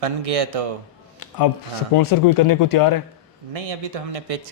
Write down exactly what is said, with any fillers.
बन गया तो अब स्पॉन्सर कोई करने को तैयार है? नहीं, अभी तो हमने पिच